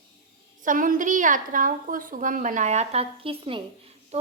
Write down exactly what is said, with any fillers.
समुद्री यात्राओं को सुगम बनाया था किसने?